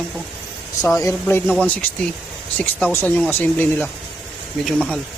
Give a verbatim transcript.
Sa Airblade na one sixty, six thousand yung assembly nila. Medyo mahal.